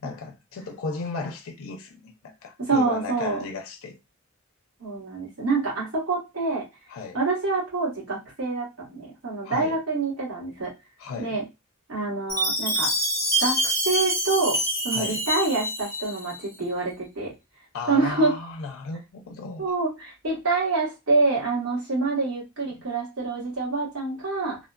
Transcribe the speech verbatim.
なんかちょっとこじんまりしてていいですね。なんか平和な感じがして。そうなんです。なんかあそこって、はい、私は当時学生だったんで、その大学に行ってたんです。はい、で、あのなんか学生とそのリタイアした人の街って言われてて、はい、ああなるほど。そうリタイアしてあの島でゆっくり暮らしてるおじいちゃんおばあちゃんか、